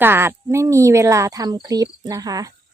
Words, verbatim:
กาสไม่มีเวลาทำคลิปนะคะ